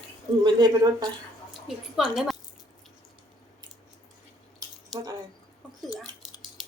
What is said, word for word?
ไม่ได้ไปรถไปหยิบก่อนได้ไหมรถอะไรมะเขือ